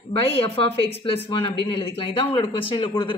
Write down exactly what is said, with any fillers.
by f of x plus one அப்படின்னு எழுதிக்கலாம். இதான் உங்களோட क्वेश्चनல கொடுத்திருக்காங்க.